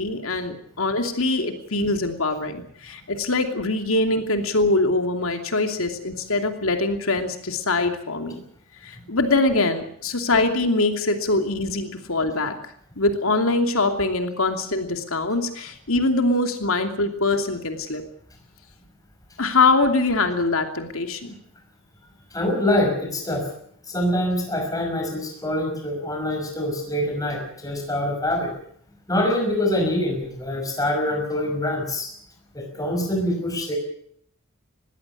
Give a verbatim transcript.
And honestly, it feels empowering. It's like regaining control over my choices instead of letting trends decide for me. But then again, society makes it so easy to fall back. With online shopping and constant discounts, even the most mindful person can slip. How do you handle that temptation? I would lie, it's tough. Sometimes I find myself scrolling through online stores late at night just out of habit. Not even because I need it, but I've started unfollowing brands that constantly push sale.